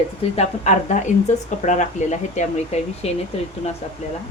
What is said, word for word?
तर इथं आपण अर्धा इंचच कपडा राखलेला आहे, त्यामुळे काही विषय नाही. तर इथून असं आपल्याला